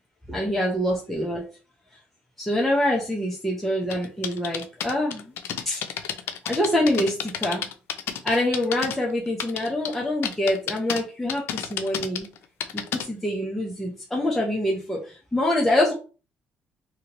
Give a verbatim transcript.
and he has lost a lot. So whenever I see his status and he's like, ah, I just send him a sticker and then he rants everything to me. I don't I don't get. I'm like, you have this money, you put it there, you lose it. How much have you made for my own is I just